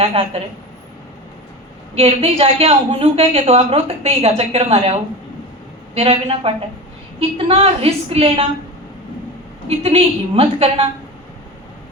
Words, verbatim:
ખાતરે ગેરદી जाग्या हूँ कह के तो आप रोहतक देगा चक्कर मारा हो मेरा भी ना पाटा। इतना रिस्क लेना, इतनी हिम्मत करना,